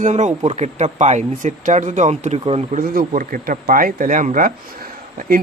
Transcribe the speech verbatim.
আমরা উপর ক্ষেত্রটা পাই, নিচেরটার যদি অন্তরীকরণ করে যদি উপর ক্ষেত্রটা পাই তাহলে আমরা